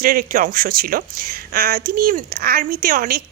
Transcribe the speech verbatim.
চিত্রের একটি অংশ ছিল। তিনি আর্মিতে অনেক